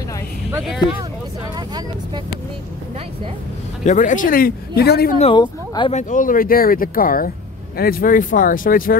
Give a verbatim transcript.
But the ground is unexpectedly nice, eh? Yeah, but actually, you don't even know. I went all the way there with the car, and it's very far, so it's very